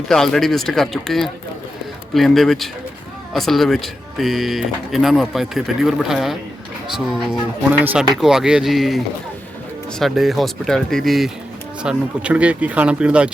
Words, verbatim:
ਤੇ already visit ਕਰ ਚੁੱਕੇ ਹਾਂ ਪਲੇਨ ਦੇ ਵਿੱਚ ਅਸਲ ਦੇ ਵਿੱਚ, ਤੇ ਇਹਨਾਂ ਨੂੰ ਆਪਾਂ ਇੱਥੇ ਪਹਿਲੀ ਵਾਰ ਬਿਠਾਇਆ। ਸੋ ਹੁਣ ਸਾਡੇ ਕੋਲ ਆ ਗਏ ਆ ਜੀ ਸਾਡੇ ਹੌਸਪਿਟੈਲਿਟੀ ਦੀ, ਸਾਨੂੰ ਪੁੱਛਣਗੇ ਕੀ ਖਾਣਾ ਪੀਣ ਦਾ